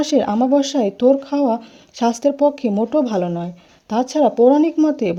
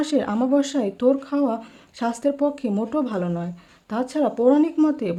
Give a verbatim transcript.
মাসের অমাবস্যায় তোর খাওয়া স্বাস্থ্যের পক্ষে মোটেও ভালো নয়। তাছাড়া পৌরাণিক মতে